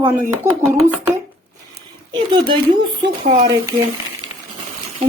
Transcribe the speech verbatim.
кукурузки і додаю сухарики. У